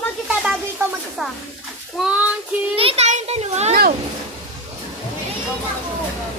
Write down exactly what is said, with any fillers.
Magkita bago ikaw mag-isa. One, two. Hindi tayong dalawa. No.